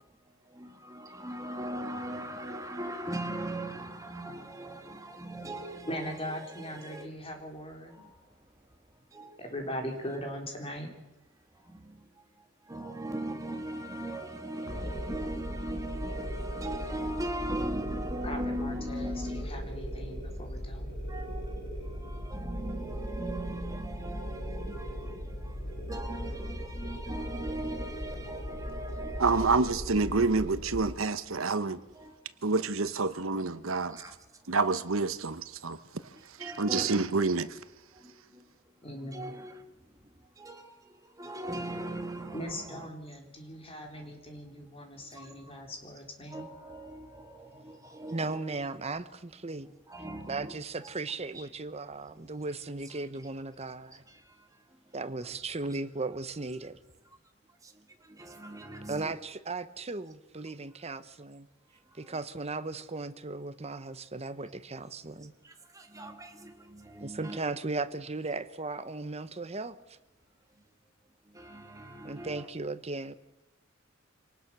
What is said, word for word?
Man of God, Tiandra, do you have a word? Everybody good on tonight? Prophet Martez, do you have anything before we're done? Um, I'm just in agreement with you and Pastor Allen for what you just told the woman of God. That was wisdom. So I'm just in agreement. Amen. Miss Donia, do you have anything you want to say? Any last words, ma'am? No, ma'am, I'm complete. I just appreciate what you, um, the wisdom you gave the woman of God. That was truly what was needed. And I, tr- I too believe in counseling because when I was going through with my husband, I went to counseling. And sometimes we have to do that for our own mental health. And thank you again.